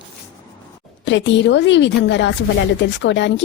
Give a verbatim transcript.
ప్రతిరోజు ఈ విధంగా రాశి ఫలాలు తెలుసుకోవడానికి